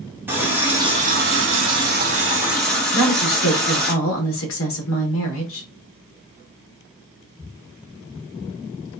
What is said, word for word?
Not if you staked your all on the success of my marriage.